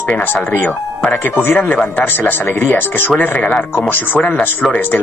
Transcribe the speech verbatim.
penas al río, para que pudieran levantarse las alegrías que sueles regalar como si fueran las flores del